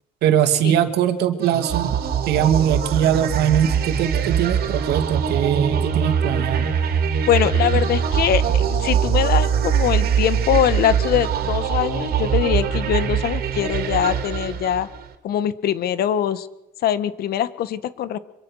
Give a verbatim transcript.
Pero así a corto plazo, digamos de aquí a dos años, ¿qué, te- qué tienes propuesto? ¿Qué, qué tienes planeado? Bueno, la verdad es que eh, si tú me das como el tiempo, el lapso de dos años, yo te diría que yo en dos años quiero ya tener ya como mis primeros, ¿sabes? Mis primeras cositas con respecto